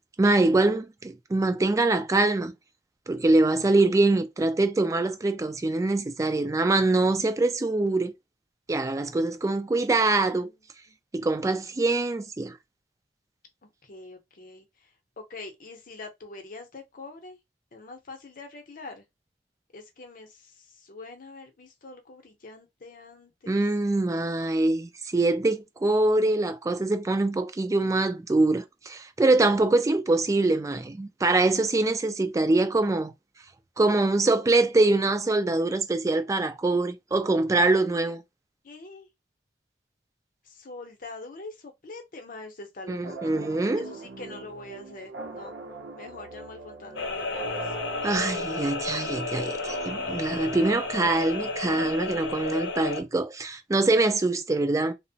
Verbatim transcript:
Ma, igual mantenga la calma, porque le va a salir bien y trate de tomar las precauciones necesarias. Nada más no se apresure y haga las cosas con cuidado y con paciencia. Ok, ok. Ok, ¿y si la tubería es de cobre? ¿Es más fácil de arreglar? Es que me suena haber visto algo brillante antes. Mm, mae, si es de cobre, la cosa se pone un poquillo más dura. Pero tampoco es imposible, mae. Para eso sí necesitaría como, como un soplete y una soldadura especial para cobre o comprarlo nuevo. ¿Qué? Soldadura y soplete, madre, usted está loca. Ujú. Eso sí que no lo voy a hacer. No, mejor llamo al fontanero de una vez. Ay, ay, ay, ay, ay, ay. Nada, primero calme, calma, que no cunda el pánico. No se me asuste, ¿verdad?